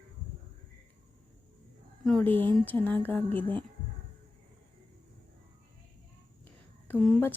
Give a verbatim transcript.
ನೋಡಿ ಏನು ಚೆನ್ನಾಗಾಗಿದೆ, ತುಂಬ